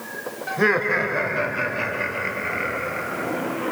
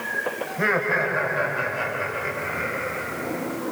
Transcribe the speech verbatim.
(no speech)